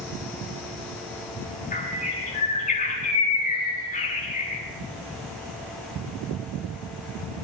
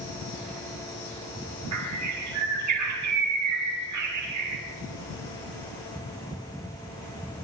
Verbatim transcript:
(no speech)